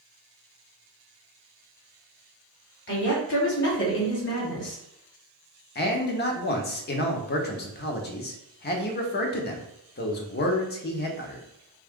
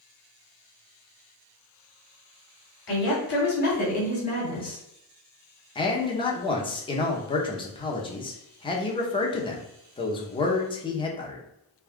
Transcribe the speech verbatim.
And yet there was method in his madness. And not once, in all Bertram's apologies, had he referred to them, those words he had uttered.